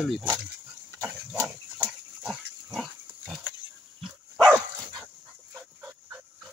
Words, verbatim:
Itu.